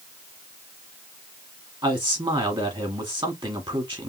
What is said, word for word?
I smiled at him with something approaching